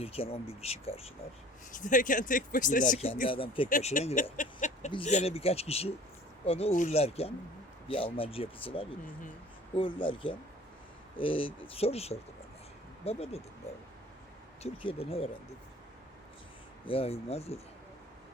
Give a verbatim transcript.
Gelirken on bin kişi karşılar. Giderken tek başına Giderken de adam tek başına gider. Biz gene birkaç kişi onu uğurlarken, bir Almancı yapısı var ya, hı hı. uğurlarken e, soru sordu bana. Baba dedim ya, Türkiye'de ne öğrendik? Ya Yılmaz dedi.